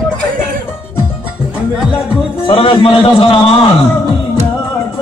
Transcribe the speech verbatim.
Sarang es maletas karaman.